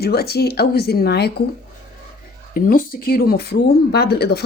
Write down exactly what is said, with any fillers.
دلوقتي اوزن معاكم النص كيلو مفروم بعد الاضافات